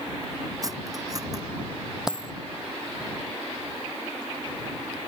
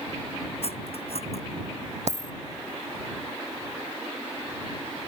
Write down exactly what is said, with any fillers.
(no speech)